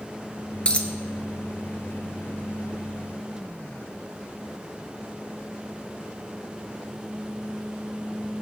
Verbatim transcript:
(no speech)